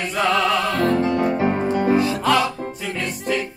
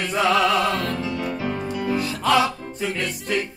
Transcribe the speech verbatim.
Optimistic